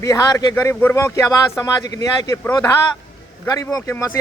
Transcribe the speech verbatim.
बिहार के गरीब गुरबों की आवाज, सामाजिक न्याय के प्रोधा, गरीबों के मसीहा